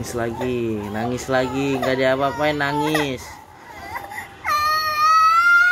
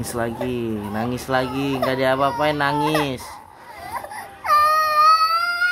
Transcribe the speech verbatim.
Nangis lagi, nangis lagi, nggak ada apa-apain, nangis.